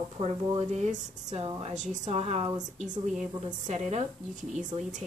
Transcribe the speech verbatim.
portable it is. So as you saw how I was easily able to set it up, you can easily take